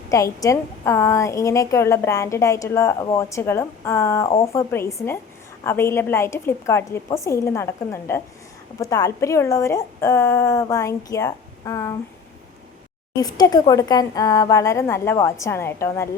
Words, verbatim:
Titan ഇങ്ങനെയൊക്കെയുള്ള branded ആയിട്ടുള്ള വാച്ചുകളും offer പ്രൈസിന് അവൈലബിൾ ആയിട്ട് ഫ്ലിപ്കാർട്ടിൽ ഇപ്പോൾ സെയിൽ നടക്കുന്നുണ്ട്. അപ്പോൾ താല്പര്യമുള്ളവർ വാങ്ങിക്കുക. ഗിഫ്റ്റൊക്കെ കൊടുക്കാൻ വളരെ നല്ല വാച്ചാണ് കേട്ടോ. നല്ല